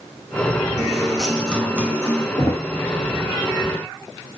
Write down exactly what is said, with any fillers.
(no speech)